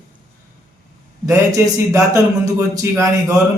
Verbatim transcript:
దయచేసి దాతలు ముందుకు వచ్చి కానీ గవర్నమెంట్